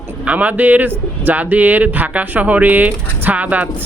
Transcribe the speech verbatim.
আমাদের যাদের ঢাকা শহরে ছাদ আছে